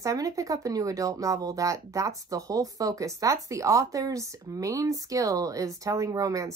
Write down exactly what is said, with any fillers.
So I'm going to pick up a new adult novel that that's the whole focus. That's the author's main skill, is telling romance